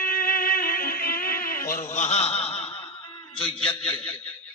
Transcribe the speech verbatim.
और वहां जो यज्ञ